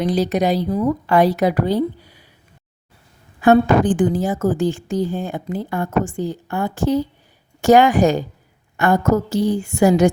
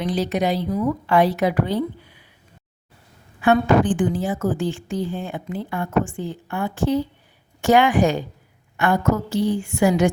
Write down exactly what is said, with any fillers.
Drawing लेकर आई हूँ आई का ड्राइंग। हम पूरी दुनिया को देखते हैं अपनी आँखों से। आँखें क्या है? आँखों की संरचना